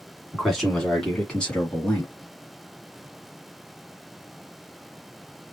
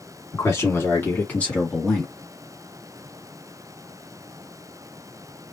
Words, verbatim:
The question was argued at considerable length.